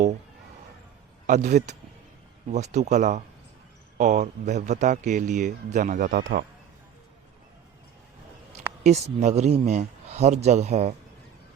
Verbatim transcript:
अद्भुत वास्तुकला और भव्यता के लिए जाना जाता था। इस नगरी में हर जगह